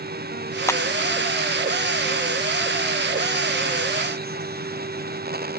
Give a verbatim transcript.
(no speech)